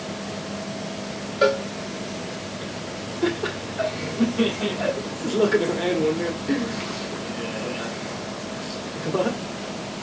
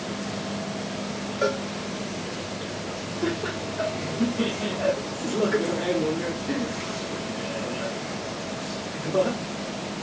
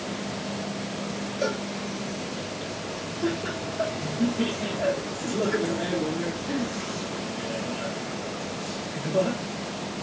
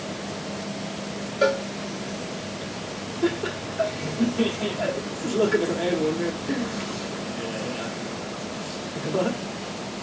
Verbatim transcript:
Just looking around wondering. What?